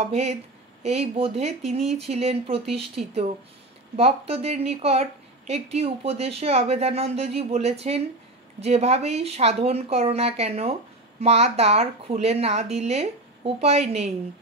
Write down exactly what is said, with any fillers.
অভেদ এই বোধে তিনিই ছিলেন প্রতিষ্ঠিত। ভক্তদের নিকট একটি উপদেশে অভেদানন্দজি বলেছেন, যেভাবেই সাধন করো না কেন, মা দ্বার খুলে না দিলে উপায় নেই।